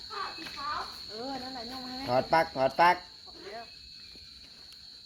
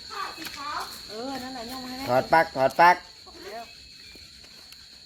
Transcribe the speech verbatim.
เออนั่นแหละนั่นแหละถอดปลั๊กถอดปลั๊ก